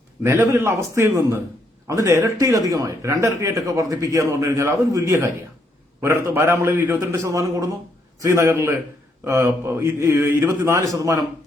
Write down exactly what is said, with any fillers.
നിലവിലുള്ള അവസ്ഥയിൽ നിന്ന് അതിന്റെ ഇരട്ടിയിലധികമായി രണ്ടിരട്ടിയായിട്ടൊക്കെ വർദ്ധിപ്പിക്കുക എന്ന് പറഞ്ഞു കഴിഞ്ഞാൽ അതൊരു വലിയ കാര്യമാണ്. ഒരിടത്ത് ബാരാമുള്ളയിൽ ഇരുപത്തിരണ്ട് ശതമാനം കൂടുന്നു, ശ്രീനഗറിൽ ഇരുപത്തിനാല് ശതമാനം